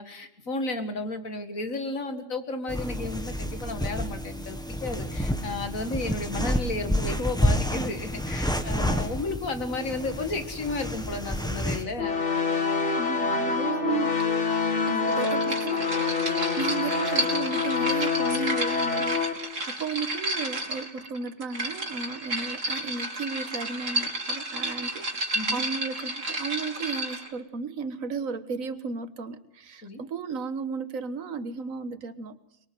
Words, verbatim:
ஃபோன்ல நம்ம டவுன்லோட் பண்ணி வைக்கிறது. இதுலலாம் வந்து தோக்குற மாதிரியான கேம் இருந்தா கண்டிப்பா நான் விளையாட மாட்டேன். எனக்கு அது பிடிக்காது. அ அது வந்து என்னுடைய மனநிலைய ரொம்ப வெகுவா பாதிக்குது. அ உங்களுக்கும் அந்த மாரி வந்து கொஞ்சம் எக்ஸ்ட்ரீமா இருக்கும் போல நான் சொன்னது இல்ல? ஆமா. அதெல்லாம் எனக்கு தோற்ற பிடிக்கும். இந்த மாதிரி அடுத்து வந்துட்டு நெறைய குழந்தைங்கள்லாம் இருந்தாங்க. அப்போ வந்துட்டு ஒரு ஒருத்தவங்க இருந்தாங்க. அ என்னோட அ எங்க கீழ் வீட்ல இருந்தாங்க. ஒரு ஆன்டி. ம்ஹ்ம். அவங்களுக்கு வந்துட்டு அவங்களுக்கும் என் வயசுல ஒரு பொண்ணு, என்னோட ஒரு பெரிய பொண்ணு ஒருத்தவங்க. சரி. அப்போ நாங்க மூணு பேரும் தான் அதிகமா வந்துட்டு இருந்தோம்.